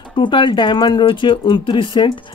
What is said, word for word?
total diamond রয়েছে উনত্রিশ Saint,